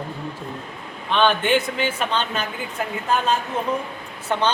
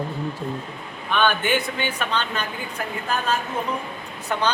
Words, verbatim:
हाँ, देश में समान नागरिक संहिता लागू हो, समान